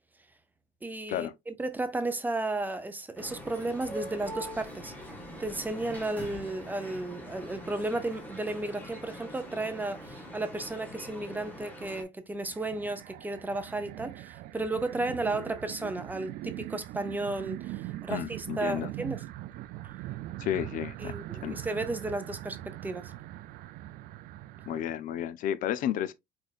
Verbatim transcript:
Y Claro. siempre tratan esa es esos problemas desde las dos partes. Te enseñan al al al el problema de de la inmigración, por ejemplo, traen a a la persona que es inmigrante, que que tiene sueños, que quiere trabajar y tal, pero luego traen a la otra persona, al típico español Mm, racista, entiendo. ¿entiendes? Sí, sí, está, Y y entiendo. se ve desde las dos perspectivas. Muy bien, muy bien. Sí, parece interes